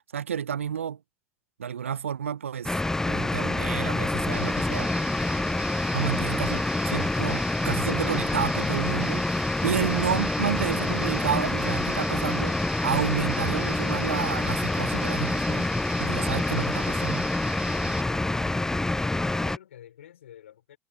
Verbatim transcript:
Sabes que ahorita mismo, de alguna forma, pues eh, las redes sociales me hacían, como estoy en casa, me hacían como casi siempre conectado con todo el mundo. Y el no mantenerse comunicado con la gente que está pasando aumenta realmente más la, la situación de depresión. Y ya sabes que es lo que está pasando. Yo creo que a diferencia del apocalipsis